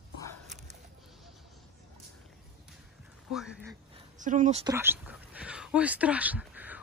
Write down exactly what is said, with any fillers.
Ой, все равно страшно. Ой, страшно.